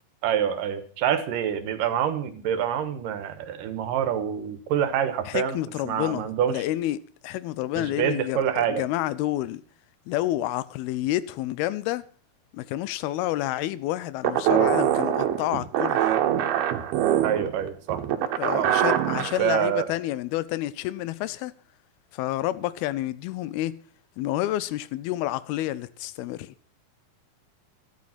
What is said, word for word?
ايوه ايوه، مش عارف ليه بيبقى معاهم بيبقى معاهم آه، المهارة وكل حاجة حرفيا، حكمة بس ما, ما ربنا، عندهمش. لأن حكمة ربنا مش لأن بيدي في الجم- كل حاجة. الجماعة دول لو عقليتهم جامدة ما كانوش طلعوا لعيب واحد على مستوى العالم، كانوا قطعوا على الكل. ايوه ايوه صح. عشان عشان بس لعيبة آه، تانية من دول تانية تشم نفسها، فربك يعني مديهم ايه، الموهبة بس مش مديهم العقلية اللي تستمر.